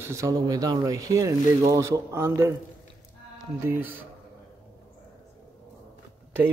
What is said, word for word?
It's all the way down right here, and they go also under this